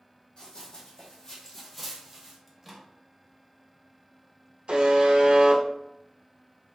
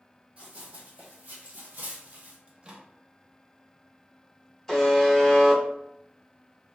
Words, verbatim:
(no speech)